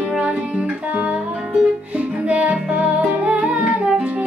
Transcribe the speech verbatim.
running down and they're falling.